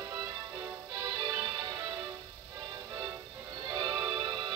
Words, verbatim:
(no speech)